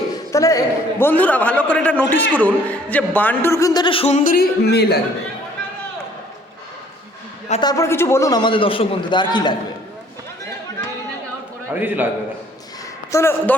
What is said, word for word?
তাহলে বন্ধুরা ভালো করে এটা নোটিস করুন যে বান্টুর কিন্তু একটা সুন্দরী মেয়ে লাগবে। আর তারপর কিছু বলুন আমাদের দর্শক বন্ধুদের আর কি লাগবে? আর কিছু লাগবে না তাহলে